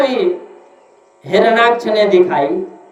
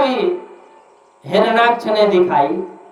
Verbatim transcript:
हिरणाक्ष ने दिखाई